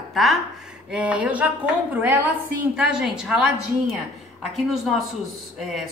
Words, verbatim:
tá? É, eu já compro ela assim, tá, gente? Raladinha. Aqui nos nossos é,